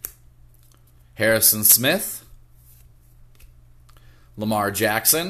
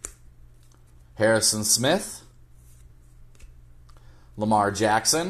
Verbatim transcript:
Harrison Smith, Lamar Jackson,